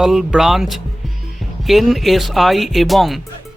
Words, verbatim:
branch, NSI এবং